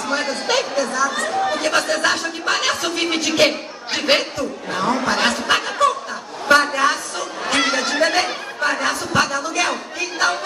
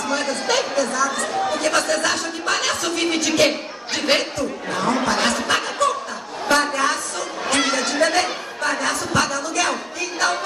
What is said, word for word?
Moedas bem pesadas, porque vocês acham que palhaço vive de quê? De vento? Não, palhaço paga conta. Palhaço é vida de bebê. Palhaço paga aluguel. Então